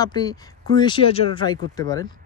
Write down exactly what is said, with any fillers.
আপনি ক্রোয়েশিয়ার জন্য ট্রাই করতে পারেন।